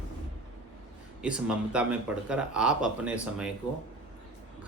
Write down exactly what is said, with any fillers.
इस ममता में पढ़कर आप अपने समय को